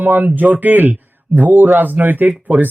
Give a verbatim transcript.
মান জটিল ভূ রাজনৈতিক পরিস্থিতি।